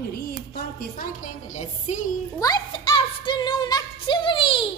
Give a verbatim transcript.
Read party cycling. Let's see. What's afternoon activity?